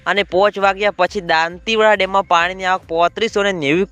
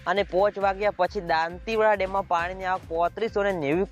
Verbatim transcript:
અને પાંચ વાગ્યા પછી દાંતીવાડા ડેમમાં પાણીની આવક પોત્રીસો ને નેવું